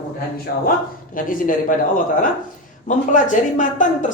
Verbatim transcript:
mudah-mudahan insya Allah dengan izin daripada Allah Ta'ala mempelajari matan tersebut